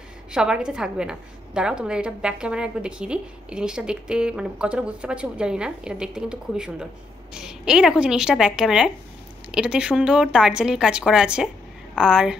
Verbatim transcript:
সবার কাছে থাকবে না। দাঁড়াও তোমাদের এটা ব্যাক ক্যামেরায় একবার দেখিয়ে দিই। এই জিনিসটা দেখতে মানে কতটা বুঝতে পারছো জানি না, এটা দেখতে কিন্তু খুবই সুন্দর। এই দেখো জিনিসটা ব্যাক ক্যামেরায়, এটাতে সুন্দর তারজালির কাজ করা আছে। আর